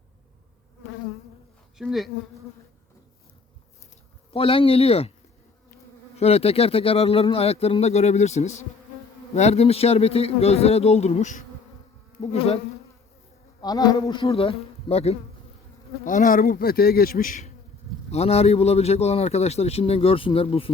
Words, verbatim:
Şimdi polen geliyor. Şöyle teker teker arıların ayaklarında görebilirsiniz. Verdiğimiz şerbeti gözlere doldurmuş. Bu güzel. Ana arı bu şurada. Bakın. Ana arı bu peteğe geçmiş. Ana arıyı bulabilecek olan arkadaşlar içinden görsünler, bulsunlar.